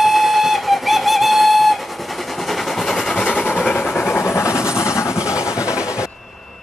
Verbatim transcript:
(no speech)